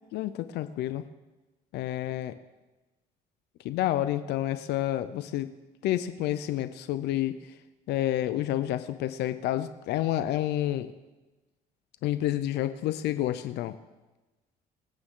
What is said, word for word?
Não, tá tranquilo. É, que da hora, então, essa, você ter esse conhecimento sobre é, os jogos da Supercell e tal. É uma, é um, uma empresa de jogos que você gosta, então.